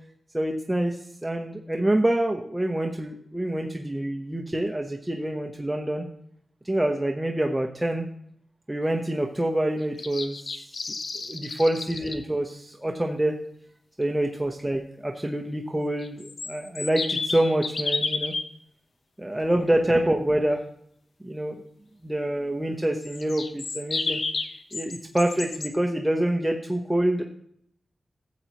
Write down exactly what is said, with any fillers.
So it's nice. And I remember when we went to when we went to the U K as a kid, when we went to London. I think I was like maybe about ten. We went in October, you know, it was the fall season, it was autumn there. So, you know, it was like absolutely cold. I, I liked it so much, man, you know. I love that type of weather. You know, the winters in Europe, it's amazing. I- It's perfect because it doesn't get too cold